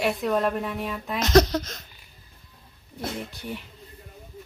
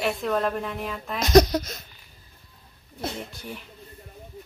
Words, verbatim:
ऐसे वाला बनाने आता है। ये देखिए